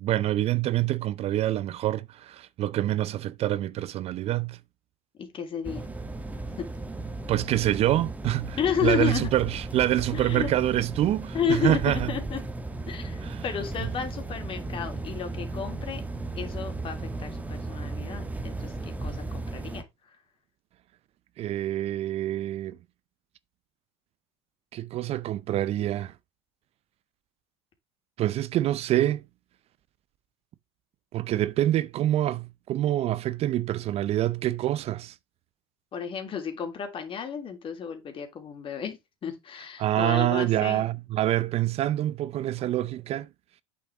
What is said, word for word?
Bueno, evidentemente compraría a lo mejor lo que menos afectara a mi personalidad. ¿Y qué sería? Pues qué sé yo, la del super, la del supermercado eres tú. Pero usted va al supermercado y lo que compre, eso va a afectar su personalidad. Entonces, ¿qué cosa compraría? Eh, ¿qué cosa compraría? Pues es que no sé, porque depende cómo, af- cómo afecte mi personalidad, qué cosas. Por ejemplo, si compra pañales, entonces se volvería como un bebé o algo Ah, así. ya. A ver, pensando un poco en esa lógica.